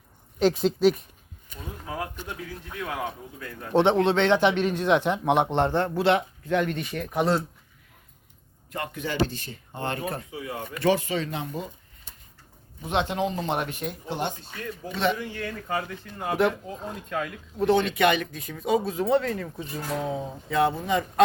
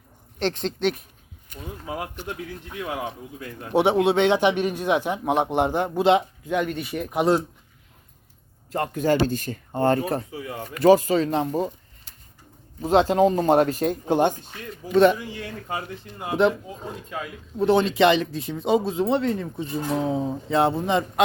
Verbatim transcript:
eksiklik. Onun Malatya'da birinciliği var abi. Ulubey zaten. O da Ulubey zaten birinci zaten Malaklılarda. Bu da güzel bir dişi. Kalın. Çok güzel bir dişi. Harika. George soyu abi. George soyundan bu. Bu zaten on numara bir şey. Klas. Bu da yeğeni kardeşinin abi. Bu da, o on iki aylık. Bu da on iki aylık dişimiz. O kuzumu benim kuzumu. Ya bunlar